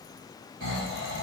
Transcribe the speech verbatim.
(no speech)